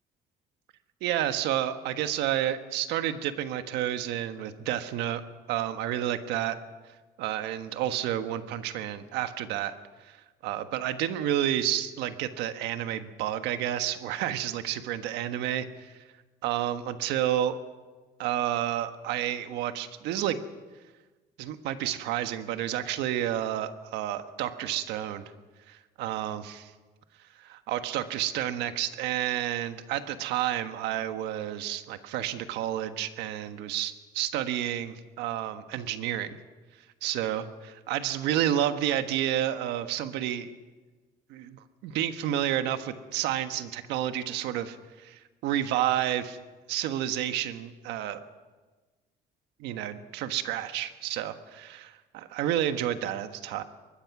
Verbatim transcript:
Yeah, so I guess I started dipping my toes in with Death Note. Um, I really like that, uh, and also One Punch Man after that. Uh, but I didn't really s- like get the anime bug, I guess, where I was just like super into anime um, until uh, I watched. This is like this might be surprising, but it was actually uh, uh, Doctor Stone. Um, I watched Doctor Stone next, and at the time I was like fresh into college and was studying um, engineering. So I just really loved the idea of somebody being familiar enough with science and technology to sort of revive civilization, uh, you know, from scratch. So I I really enjoyed that at the time.